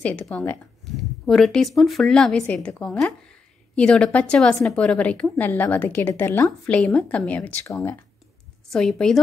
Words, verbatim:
சேர்த்துக்கோங்க. ஒரு டீஸ்பூன் ஃபுல்லாகவே சேர்த்துக்கோங்க. இதோட பச்சை வாசனை போகிற வரைக்கும் நல்லா வதக்கி எடுத்துடலாம். ஃப்ளேமை கம்மியாக வச்சுக்கோங்க. ஸோ இப்போ இதோட